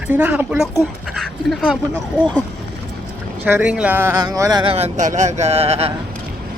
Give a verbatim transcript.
Hinahabol ako. Hinahabol ako. Sharing lang. Wala naman talaga.